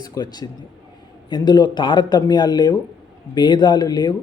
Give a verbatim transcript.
తీసుకొచ్చింది. ఇందులో తారతమ్యాలు లేవు, భేదాలు లేవు,